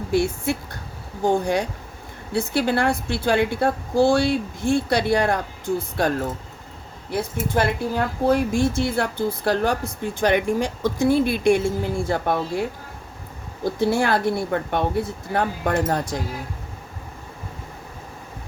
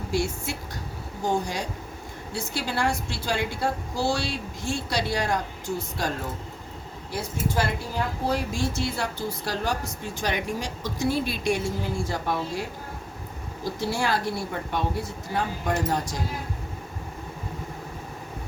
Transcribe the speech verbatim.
Basic वो है जिसके बिना स्पिरिचुअलिटी का कोई भी करियर आप चूज़ कर लो, या स्पिरिचुअलिटी में आप कोई भी चीज़ आप चूज़ कर लो, आप स्पिरिचुअलिटी में उतनी डिटेलिंग में नहीं जा पाओगे, उतने आगे नहीं बढ़ पाओगे जितना बढ़ना चाहिए।